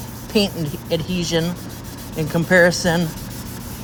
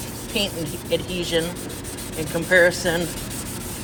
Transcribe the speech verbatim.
paint adhesion in comparison